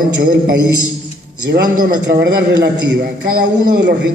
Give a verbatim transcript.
del país, llevando nuestra verdad relativa. Cada uno de los